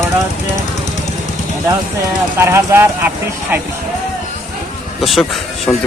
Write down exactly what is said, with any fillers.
ওটা হচ্ছে এটা হচ্ছে চার হাজার আটত্রিশ সাঁত্রিশ। দর্শক শুনতে